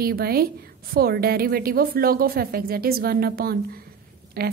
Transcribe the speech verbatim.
t by four. Derivative of log of fx, that is one upon